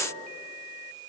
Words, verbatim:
(no speech)